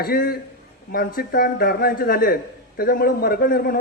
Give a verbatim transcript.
अशी मानसिकता आणि धारणा यांची झाली आहे, त्याच्यामुळे मरगळ निर्माण